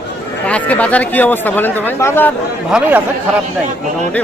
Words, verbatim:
আজকে বাজারে কি অবস্থা বলেন তো ভাই? বাজার ভালোই আছে, খারাপ নাই, মোটামুটি